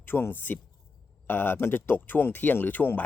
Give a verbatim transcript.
ช่วงสิบอ่ามันจะตกช่วงเที่ยงหรือช่วงบ่าย